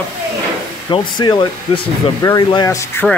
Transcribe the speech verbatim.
Don't seal it. This is the very last track.